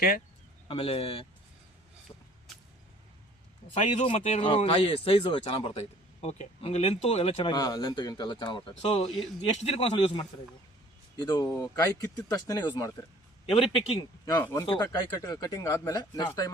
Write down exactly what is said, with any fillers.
ಚಕ್ಕೆ, ಆಮೇಲೆ ಸೈಜು ಮತ್ತೆ ಕಾಯಿ ಸೈಜ್ ಚೆನ್ನಾಗಿ ಬರ್ತೈತೆ. ಓಕೆ, ನಿಮ್ಗೆ ಲೆಂತ್ ಎಲ್ಲ ಚೆನ್ನಾಗಿ ಲೆಂತ್ ಗಿಂತ ಎಲ್ಲ ಚೆನ್ನಾಗಿ ಬರ್ತೈತೆ. ಸೊ ಎಷ್ಟು ದಿನಕ್ಕೆ ಒಂದ್ಸಲ ಯೂಸ್ ಮಾಡ್ತಾರೆ ಇದು? ಇದು ಕಾಯಿ ಕಿತ್ತಿದ ತಕ್ಷಣ ಯೂಸ್ ಮಾಡ್ತಾರೆ. ಎವ್ರಿ ಪಿಕ್ಕಿಂಗ್ ಒಂದು ಕಿತ್ತ ಕಾಯಿ ಕಟಿಂಗ್ ಆದ್ಮೇಲೆ ನೆಕ್ಸ್ಟ್ ಟೈಮ್